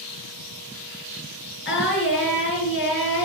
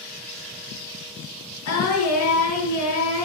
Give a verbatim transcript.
Oh yeah, yeah.